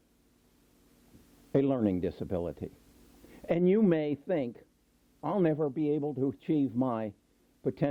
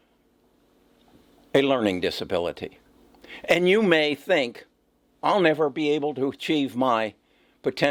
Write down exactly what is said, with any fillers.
a learning disability. And you may think, I'll never be able to achieve my potential.